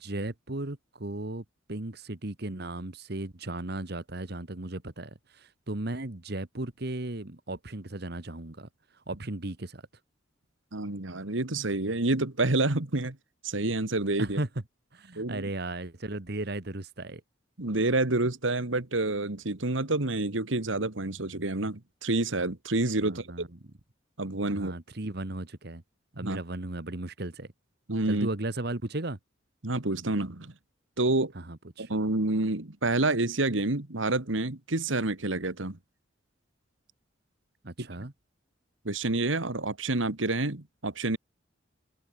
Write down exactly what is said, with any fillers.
जयपुर को pink city के नाम से जाना जाता है जहाँ तक मुझे पता है। तो मैं जयपुर के ऑप्शन के साथ जाना चाहूँगा, ऑप्शन बी के साथ। हाँ यार, ये तो सही है। ये तो पहला आपने सही आंसर दे ही दिया। अरे यार चलो, देर आए दुरुस्त आए। दे रहा है दुरुस्त है, बट जीतूंगा तो मैं, क्योंकि ज्यादा पॉइंट्स हो चुके हैं ना। थ्री, शायद थ्री जीरो था तो हाँ अब वन हो। हाँ, थ्री वन हो चुका है। अब हाँ। मेरा वन हुआ बड़ी मुश्किल से। चल हम्म। तू अगला सवाल पूछेगा। हाँ, पूछता हूँ ना। तो हाँ हाँ पूछ। अम, पहला एशिया गेम भारत में किस शहर में खेला गया था? ठीक अच्छा। है, क्वेश्चन ये है, और ऑप्शन आपके रहे। ऑप्शन